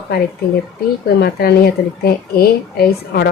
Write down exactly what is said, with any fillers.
पारित थी लेती कोई मात्रा नहीं है तो लिखते हैं ए, एस और